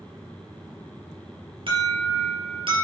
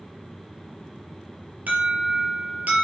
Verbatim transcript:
(no speech)